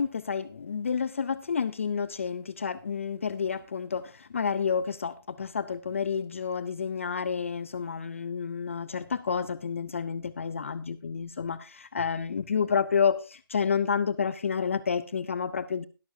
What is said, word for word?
sai, delle osservazioni anche innocenti, cioè, mhmm, per dire appunto, magari io che so, ho passato il pomeriggio a disegnare, insomma, un una certa cosa, tendenzialmente paesaggi, quindi insomma, ehm, più proprio cioè non tanto per affinare la tecnica, ma proprio